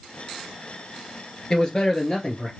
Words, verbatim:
It was better than nothing, perhaps.